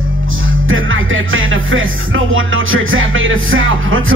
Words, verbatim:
The night that manifests, no one no tricks that made a sound until